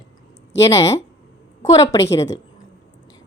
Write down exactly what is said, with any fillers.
என கூறப்படுகிறது.